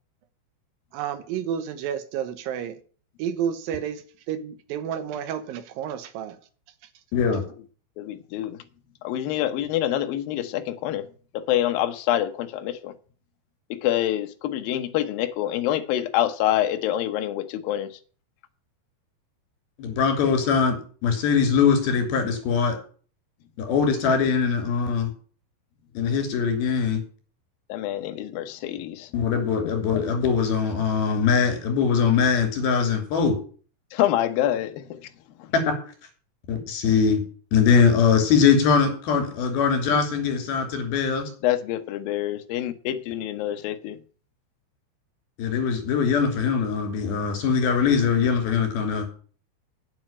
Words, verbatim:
um, Eagles and Jets does a trade. Eagles say they they they wanted more help in the corner spot. Yeah. We do. We just need a, we just need another. We just need a second corner to play on the opposite side of Quinshon Mitchell, because Cooper DeJean, he plays the nickel and he only plays outside if they're only running with two corners. The Broncos signed Mercedes Lewis to their practice squad, the oldest tight end in the um in the history of the game. That man name is Mercedes. Well, that boy, that boy, that boy was on um Mad. That boy was on Mad in two thousand four. Oh my God. Let's see, and then uh, C J Gardner, uh, Gardner Johnson getting signed to the Bears. That's good for the Bears. They they do need another safety. Yeah, they was they were yelling for him to uh, be. Uh, as soon as he got released, they were yelling for him to come down.